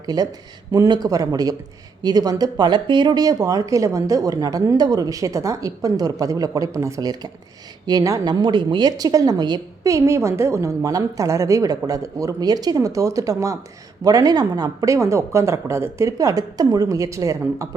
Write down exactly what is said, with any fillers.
வாழ்க்கையில் முன்னுக்கு வர முடியும். இது வந்து பல பேருடைய வாழ்க்கையில் வந்து ஒரு நடந்த ஒரு விஷயத்தை தான் இப்போ இந்த ஒரு பதிவில் கூட இப்போ நான் சொல்லியிருக்கேன். ஏன்னா நம்முடைய முயற்சிகள் நம்ம எப்பயுமே வந்து ஒன்று மனம் தளரவே விடக்கூடாது. ஒரு முயற்சி நம்ம தோத்துட்டோமா உடனே நம்ம அப்படியே வந்து உட்காந்துடக்கூடாது. திருப்பி அடுத்த முழு முயற்சியில் இறங்கணும். அப்படி